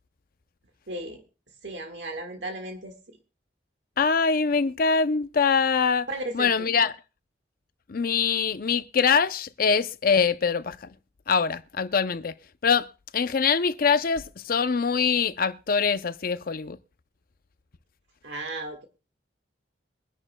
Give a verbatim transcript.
Sí, sí, amiga, lamentablemente sí. ¡Ay, me encanta! ¿Cuál es el Bueno, tuyo? mira, mi, mi crush es eh, Pedro Pascal. Ahora, actualmente. Pero en general mis crushes son muy actores así de Hollywood. Ah, ok.